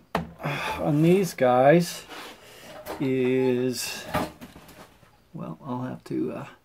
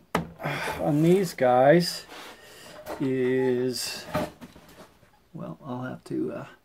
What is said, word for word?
on these guys is, well, I'll have to uh,